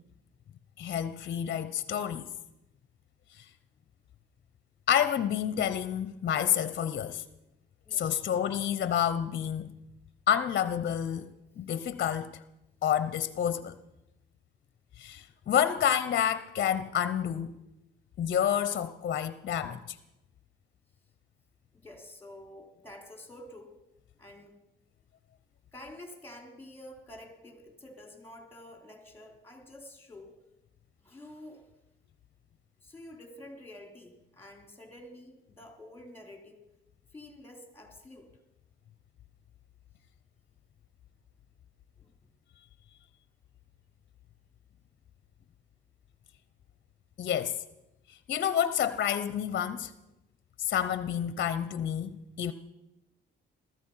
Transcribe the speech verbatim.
help rewrite stories I would been telling myself for years. So stories about being unlovable, difficult, or disposable. One kind act can undo years of quiet damage. Yes, so that's a so true. And kindness can be a corrective. It's a does not a lecture. I just show you so you different reality, and suddenly the old narrative feel less absolute. Yes. You know what surprised me once? Someone being kind to me, even